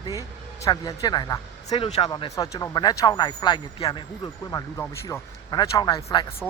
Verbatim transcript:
the champion China, Sailor Shadon, so you know, Manachau night flying at Piano, who will quim and Ludon Machilo, Manachau night flight, so